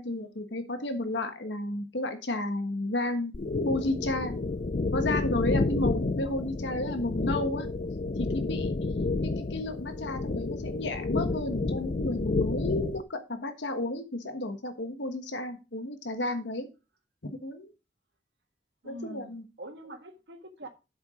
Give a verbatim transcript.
thì thì thấy có thêm một loại là cái loại trà rang Hojicha. Nó rang rồi là cái màu cái Hojicha đấy là màu nâu á, thì cái vị cái cái cái lượng matcha trong đấy nó sẽ nhẹ bớt hơn, cho những người mà mới tiếp cận vào matcha uống thì sẽ đổi sang uống Hojicha, uống cái trà rang đấy. Nói chung là Ủa nhưng mà cái cái cái trà